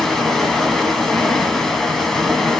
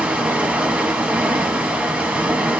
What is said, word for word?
(no speech)